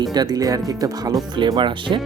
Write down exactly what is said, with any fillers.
এটা দিলে আর কি একটা ভালো ফ্লেভার আসে।